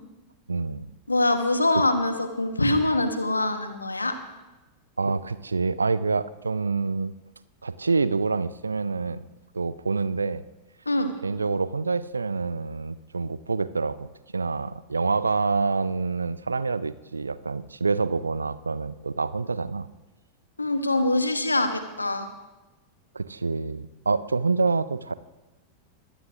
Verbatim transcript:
음. 뭐야, 무서워하면서 공포영화는 좋아하는 거야? 아, 그치. 아이, 그, 좀, 같이 누구랑 있으면은 또 보는데, 응. 개인적으로 혼자 있으면은 좀 못 보겠더라고. 특히나 영화관은 사람이라도 있지. 약간 집에서 보거나 그러면 또 나 혼자잖아. 응, 좀 으시시하겠다. 그치. 아, 좀 혼자 하고 잘.